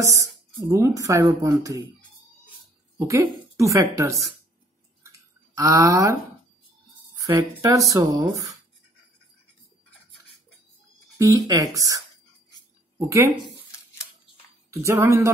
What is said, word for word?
plus root five upon three. Okay, two factors are factors of px. Okay, तो जब हम इन